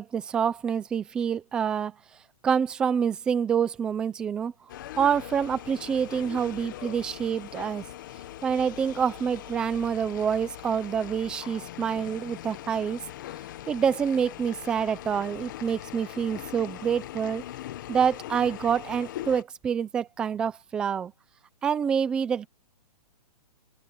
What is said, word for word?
The softness we feel uh, comes from missing those moments, you know, or from appreciating how deeply they shaped us. When I think of my grandmother's voice or the way she smiled with her eyes, it doesn't make me sad at all. It makes me feel so grateful that I got and to experience that kind of love. And maybe that